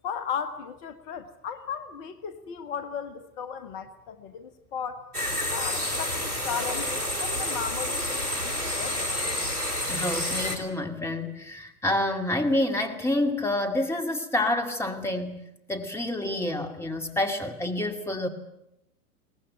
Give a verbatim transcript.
For our future trips, I can't wait to see what we'll discover next, the hidden spot, the unexpected challenges, and the memories that stay forever. Oh, me too, my friend. Um, I mean, I think uh, this is the start of something that really, uh, you know, special. A year full of